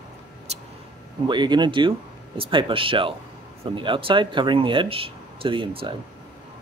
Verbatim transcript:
And what you're going to do is pipe a shell from the outside, covering the edge, to the inside.